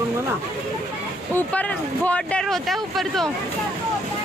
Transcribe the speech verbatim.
ऊपर बहुत डर होता है ऊपर तो।